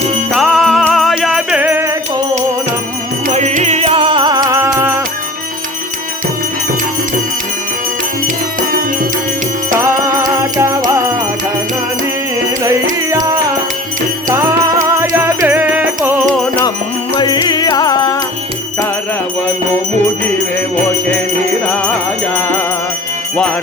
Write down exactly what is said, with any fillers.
ಕಾಯಬೇಕು ನಮ್ಮಯ್ಯ. ಕಾಕವಾಹನ ನೀನಯ್ಯ ಕಾಯಬೇಕು ನಮ್ಮಯ್ಯ. ಕರವನ್ನು ಮುಗಿವೆ ಓ ಶನಿ ರಾಜ ವರ